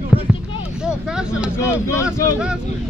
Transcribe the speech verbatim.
Go faster, let's go, go, faster, go, faster.